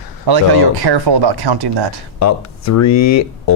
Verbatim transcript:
I like so, how you're careful about counting that. Up three.